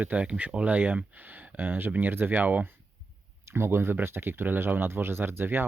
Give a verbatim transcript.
to jakimś olejem, żeby nie rdzewiało. Mogłem wybrać takie, które leżały na dworze, zardzewiałe.